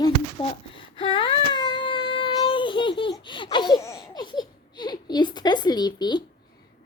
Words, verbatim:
Yan po. Hi! You still sleepy?